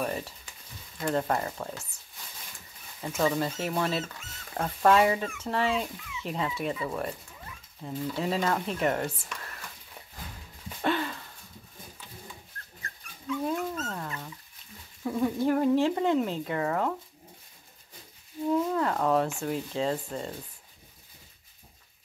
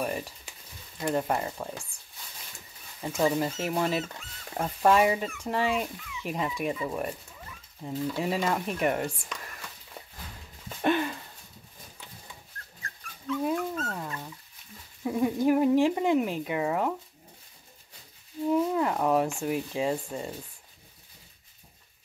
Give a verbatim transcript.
wood for the fireplace. I told him if he wanted a fire tonight, he'd have to get the wood. And in and out he goes. Yeah. You were nibbling me, girl. Yeah. Oh, sweet kisses.